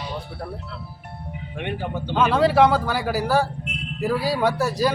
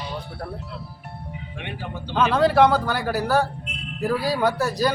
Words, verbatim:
hospital Naveen Kamath Naveen Kamath ಮನೆ ಕಡೆಯಿಂದ ತಿರುಗಿ ಮತ್ತೆ ಜೇನ್